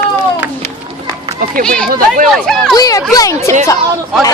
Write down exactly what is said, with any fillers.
Okay, wait, hold on. Wait, wait. We are playing TikTok.